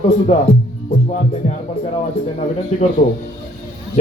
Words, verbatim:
सुद्धा पुष्पहार त्यांनी अर्पण करावा अशी त्यांना विनंती करतो.